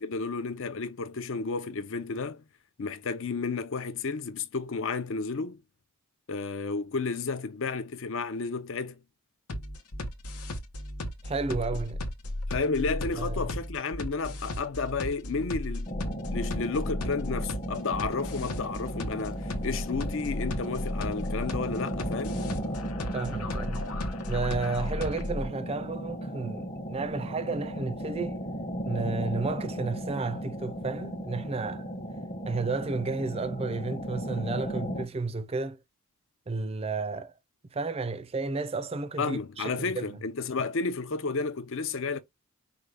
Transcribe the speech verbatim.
نقدر نقول له ان انت هيبقى ليك بارتيشن جوه في الايفنت ده، محتاجين منك واحد سيلز بستوك معين تنزله، آه وكل ازازه هتتباع نتفق معاه على النسبه بتاعتها. حلو قوي. فاهم؟ اللي هي تاني خطوه بشكل عام ان انا ابقى ابدا بقى ايه مني لل... لللوكال براند نفسه، ابدا اعرفهم ابدا اعرفهم انا ايه شروطي، انت موافق على الكلام ده ولا لا. فاهم؟ فاهم. ده حلوة جدا. واحنا كمان برضه ممكن نعمل حاجة ان احنا نبتدي ن- نماركت لنفسنا على التيك توك. فاهم ان احنا احنا دلوقتي بنجهز اكبر ايفنت مثلا له علاقة بالبرفيومز وكده. ال- فاهم يعني تلاقي الناس اصلا ممكن تيجي فاهمك. على تشتري فكره مننا. انت سبقتني في الخطوه دي، انا كنت لسه جاي لك